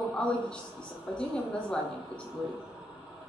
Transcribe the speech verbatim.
Алогические совпадения в названиях категорий.